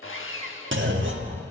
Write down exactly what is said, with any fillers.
(no speech)